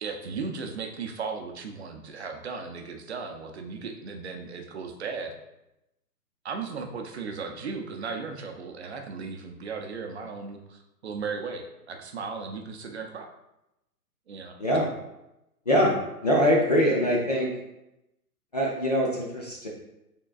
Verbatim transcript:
If you just make me follow what you want to have done and it gets done, well, then you get then, then it goes bad. I'm just gonna point the fingers at you because now you're in trouble, and I can leave and be out of here in my own little merry way. I can smile, and you can sit there and cry. You know. Yeah. Yeah. No, I agree, and I think, uh, you know, it's interesting.